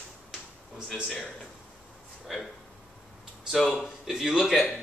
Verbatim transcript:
was this area, right? So if you look at